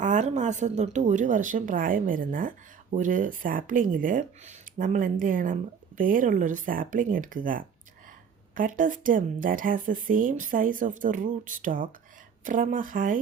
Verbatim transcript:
ആറ് മാസം തൊട്ട് ഒരു വർഷം പ്രായം വരുന്ന ഒരു സാപ്ലിങ്ങിൽ നമ്മൾ എന്ത് ചെയ്യണം? വേരുള്ളൊരു സാപ്ലിംഗ് എടുക്കുക. Cut A stem that has the same size of the root stock from A high